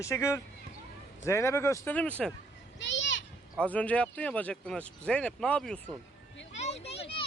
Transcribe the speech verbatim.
Ayşegül, Zeynep'e gösterir misin? Neyi? Az önce yaptın ya bacaklarını açıp. Zeynep ne yapıyorsun?